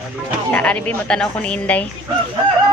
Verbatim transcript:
Sa Aribi mo tanaw ko ni Inday.